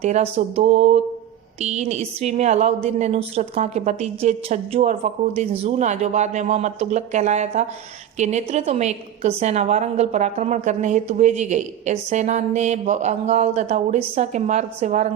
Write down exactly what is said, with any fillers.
तेरह सौ दो तीन ईस्वी में अलाउद्दीन ने नुसरत खां के भतीजे छज्जू और फखरुद्दीन जूना, जो बाद में मोहम्मद तुगलक कहलाया था, के नेतृत्व में एक सेना वारंगल पर आक्रमण करने हेतु भेजी गई। इस सेना ने बंगाल तथा उड़ीसा के मार्ग से वारंगल